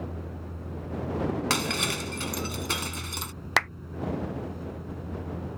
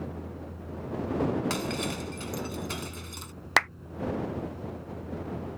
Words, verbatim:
(no speech)